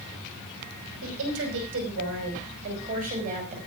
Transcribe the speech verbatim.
He interdicted wine and cautioned that the